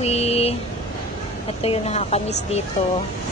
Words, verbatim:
Ito yung nakakamiss dito.